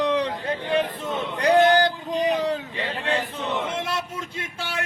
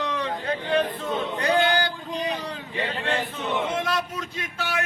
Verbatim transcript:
सोलापूरची ताई